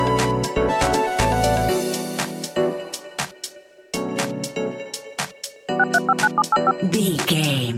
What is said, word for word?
B-Game.